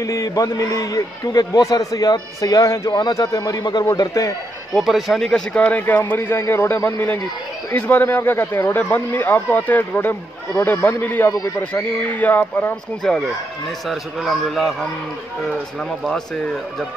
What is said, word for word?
मिली, बंद मिली, ये क्योंकि बहुत सारे सयाह सयाह हैं जो आना चाहते हैं मरी, मगर वो डरते हैं, वो परेशानी का शिकार हैं कि हम मरी जाएंगे, रोडें बंद मिलेंगी। तो इस बारे में आप क्या कहते हैं? रोडें बंद मिली आपको आते हैं, रोडें रोडें बंद मिली, आपको कोई परेशानी हुई या आप आराम सुकून से आ गए? नहीं सर, शुक्र अल्हम्दुलिल्लाह। हम इस्लामाबाद से जब